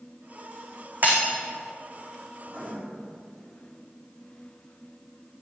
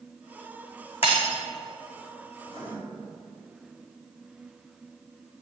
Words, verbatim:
(no speech)